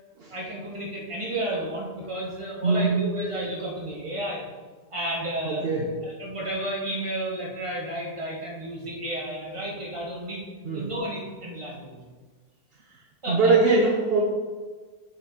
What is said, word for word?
I can communicate anywhere I want because uh, all I do is I look up to the A I and uh, Okay. whatever email letter I write, I can use the A I and write it. I don't need to Hmm. know any, any language. Uh, But again, uh,